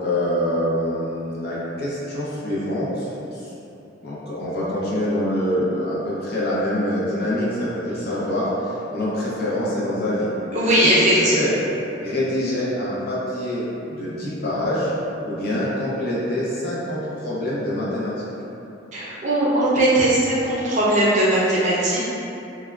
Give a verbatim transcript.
Hem, la question suivante, s donc on va continuer dans le le à peu près la même, heu, dynamique. Ça veut dire savoir nos préférences et nos avis. Tu Oui, préférais effectivement. rédiger un papier de dix pages ou bien compléter cinquante problèmes de mathématiques? Ou compléter cinquante problèmes de mathématiques.